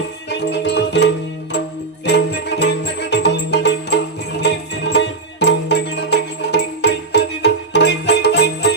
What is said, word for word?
(no speech)